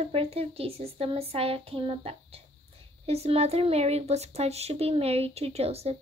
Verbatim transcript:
The birth of Jesus, the Messiah, came about. His mother Mary was pledged to be married to Joseph,